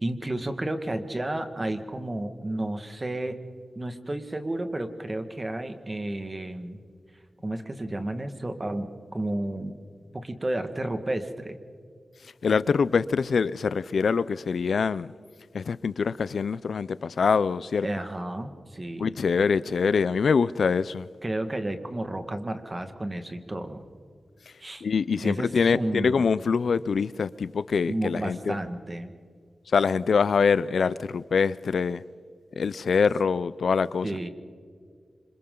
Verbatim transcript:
Incluso creo que allá hay como, no sé, no estoy seguro, pero creo que hay, eh, ¿cómo es que se llaman eso? Ah, como un poquito de arte rupestre. El arte rupestre se, se refiere a lo que serían estas pinturas que hacían nuestros antepasados, Eh, ¿cierto? Ajá, Uy, sí. chévere, chévere, a mí me gusta eso. Creo que allá hay como rocas marcadas con eso y todo. Y, y Ese siempre es tiene, tiene como un un flujo de turistas, tipo que, que mo- la gente, bastante. o sea, la gente va a ver el arte rupestre, el cerro, toda la cosa. Sí.